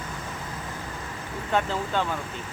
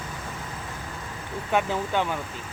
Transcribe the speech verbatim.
ઉસ્તાદને ઉતાવળ હતી.